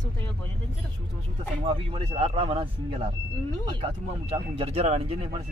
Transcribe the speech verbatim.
Soalnya boleh dan jelas. Susu susu semua video mana sih? Arah mana single ar? Akak tu mau muncang pun jar-jaran anjingnya mana?